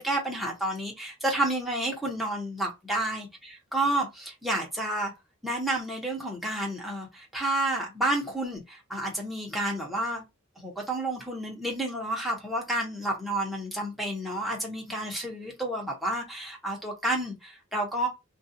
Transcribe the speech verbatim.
แก้ปัญหาตอนนี้จะทำยังไงให้คุณนอนหลับได้ก็อยากจะแนะนำในเรื่องของการเอ่อถ้าบ้านคุณอ่าอาจจะมีการแบบว่าโอ้โฮก็ต้องลงทุนนิดนิดหนึ่งแล้วอะค่ะเพราะว่าการหลับนอนมันจำเป็นเนาะอาจจะมีการซื้อตัวแบบว่าอ่าตัวกั้นแล้วก็